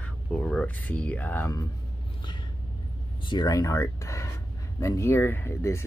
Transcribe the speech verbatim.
over si um si Reinhardt. Then here, this